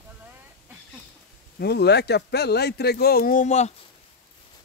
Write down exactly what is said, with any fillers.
Moleque, a Pelé entregou uma.